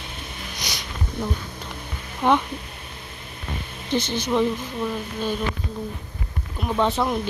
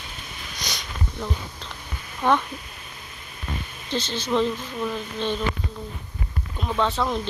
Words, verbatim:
No. Ha? This is one for the little. Kung mabasa ang